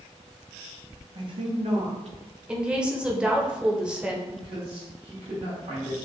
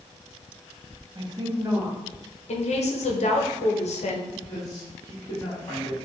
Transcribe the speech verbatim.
I think not. In cases of doubtful descent, yes, keep it up.